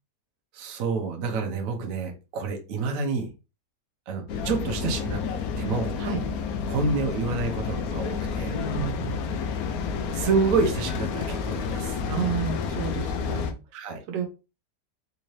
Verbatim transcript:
そう、だからね、僕ね、これ未だに、あの、ちょっと親しくなっても、はい。本音を言わないことが多くて、すんごい親しくなったら結構言います。ああ、そうですか。はい。それ